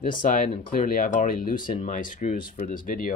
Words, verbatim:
this side, and clearly I've already loosened my screws for this video.